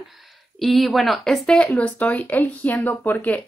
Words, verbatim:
Y bueno, este lo estoy eligiendo porque